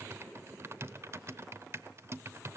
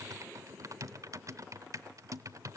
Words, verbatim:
(no speech)